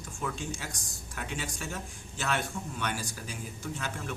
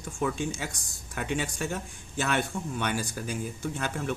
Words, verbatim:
तो fourteen x thirteen x रहेगा, यहाँ इसको माइनस कर देंगे। तो यहाँ पे हम लोग